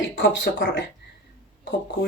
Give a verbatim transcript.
koob sokor ah koobka